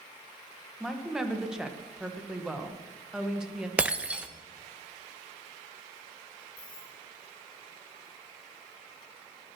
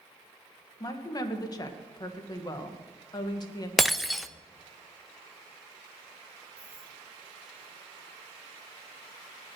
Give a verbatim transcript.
Mike remembered the check perfectly well, owing to the